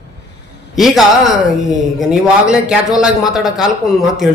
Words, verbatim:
ಈಗ ಈಗ ನೀವಾಗಲೇ ಕ್ಯಾಶುವಲ್ ಆಗಿ ಮಾತಾಡೋ ಕಾಲಕ್ಕೆ ಒಂದು ಮಾತು ಹೇಳಿ